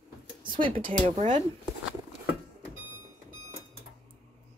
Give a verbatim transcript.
sweet potato bread,